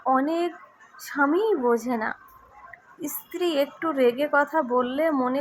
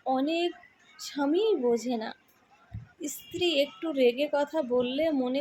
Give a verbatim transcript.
অনেক স্বামীই বোঝে না, স্ত্রী একটু রেগে কথা বললে মনে